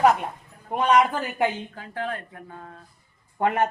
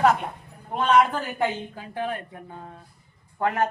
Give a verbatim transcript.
टाकला तुम्हाला अडचण आहे काही कंटाळा आहे त्यांना कोणा